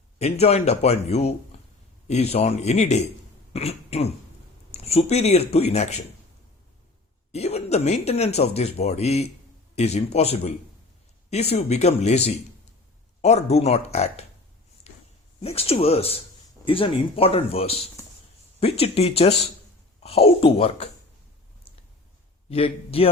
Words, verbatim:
enjoined upon you is on any day superior to inaction. Even the maintenance of this body is impossible if you become lazy or do not act. Next verse is an important verse which teaches how to work. Yajna